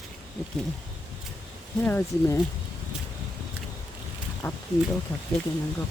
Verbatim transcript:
이렇게 헤어짐에 아픔도 겪게 되는 것